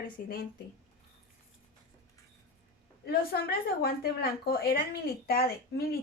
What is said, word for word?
presidente. Los hombres de guante blanco eran militares, militares